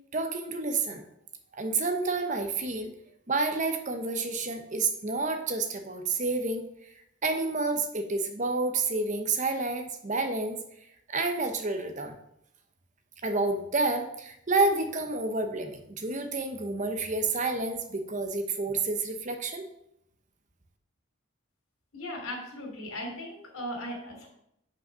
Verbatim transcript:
talking to listen. And sometimes I feel wildlife conversation is not just about saving animals, it is about saving silence, balance, and natural rhythm. About them, life become overblaming. Do you think human fear silence because it forces reflection? Yeah, absolutely. I think uh, I